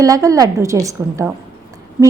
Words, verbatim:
ఇలాగ లడ్డు చేసుకుంటాం. మీ